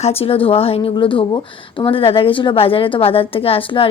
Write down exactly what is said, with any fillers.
রাখা ছিল, ধোয়া হয়নি, ওগুলো ধোবো। তোমাদের দাদা গেছিলো বাজারে, তো বাজার থেকে আসলো আর